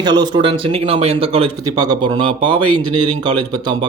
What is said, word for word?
hello students, இன்றைக்கி நம்ம எந்த காலேஜ் பற்றி பார்க்க போகிறோம்னா பாவை இன்ஜினியரிங் காலேஜ் பற்றி தான்